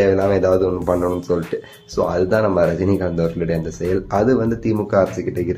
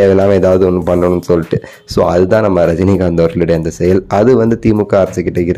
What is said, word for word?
தேவையில்லாமல் ஏதாவது ஒன்று பண்ணணும்னு சொல்லிட்டு. ஸோ அதுதான் நம்ம ரஜினிகாந்த் அவர்களுடைய அந்த செயல். அது வந்து திமுக அரசுக்கிட்ட